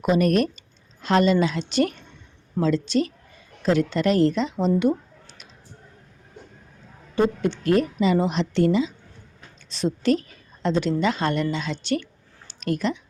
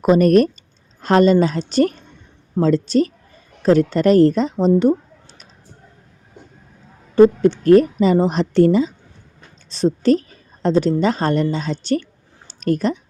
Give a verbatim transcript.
ಕೊನೆಗೆ ಹಾಲನ್ನು ಹಚ್ಚಿ ಮಡಚಿ ಕರಿತಾರೆ. ಈಗ ಒಂದು ಟೂತ್ ಪಿಕ್ಗೆ ನಾನು ಹತ್ತಿನ ಸುತ್ತಿ ಅದರಿಂದ ಹಾಲನ್ನು ಹಚ್ಚಿ ಈಗ